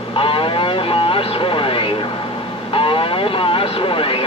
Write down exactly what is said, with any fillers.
Oh my swing. Oh my swing.